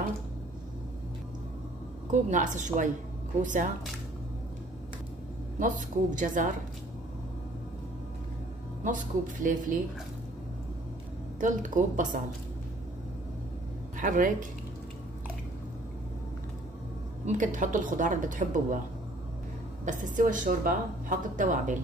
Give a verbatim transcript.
كوب ناقص شوي كوسة، نص كوب جزر، نص كوب فليفلي، ثلث كوب بصل. حرك. ممكن تحطوا الخضار اللي بتحبوها. بس تستوي الشوربة حط التوابل.